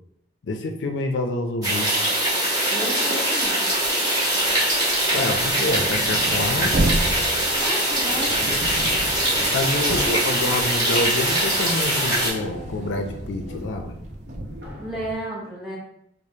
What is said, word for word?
Desse filme aí, Invasão Zumbi. Ah, o que é? Vai ser foda. Tá vendo o com o Brad Pitt lá? Lembro, né?